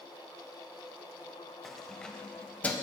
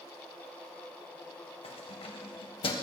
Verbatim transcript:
(no speech)